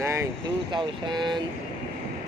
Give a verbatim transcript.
two thousand